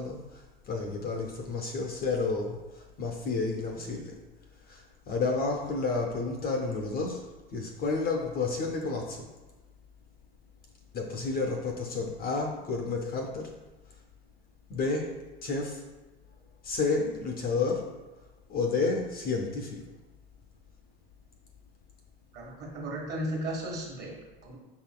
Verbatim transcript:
para que toda la información sea lo más fidedigna posible. Ahora vamos con la pregunta número dos, que es ¿cuál es la ocupación de Komatsu? Las posibles respuestas son A. Gourmet Hunter, B. Chef, C. Luchador o D. Científico. La respuesta correcta en este caso es B.